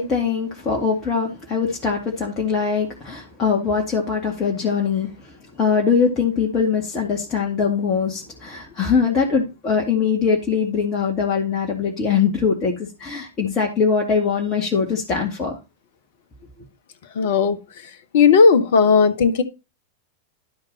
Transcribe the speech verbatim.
think for Oprah, I would start with something like, uh, what's your part of your journey? Uh, do you think people misunderstand the most? That would uh, immediately bring out the vulnerability and truth. Ex- exactly what I want my show to stand for. Oh, you know, uh, thinking